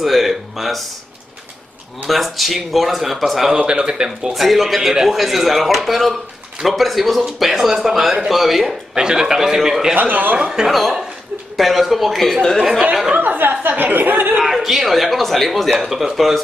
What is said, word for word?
eh, más, más chingonas que me han pasado. Como que lo que te empuja. Sí, lo que te empuja es, a lo mejor todavía no, no percibimos un peso de esta madre todavía. De hecho, le estamos pero, invirtiendo. Ah, no, no, no. Pero es como que... No, claro, aquí no, ya cuando salimos ya, pero